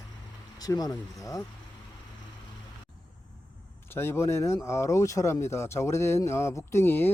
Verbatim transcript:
칠만 원입니다. 자, 이번에는 아, 로우철합니다. 자, 오래된 아, 묵등이